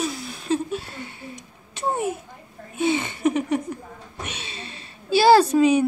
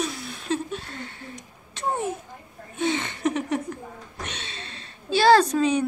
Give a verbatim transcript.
Yasmin.